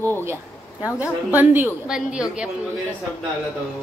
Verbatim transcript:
वो हो गया, क्या हो गया, बंदी हो गया, बंदी हो गया, सब डाला था।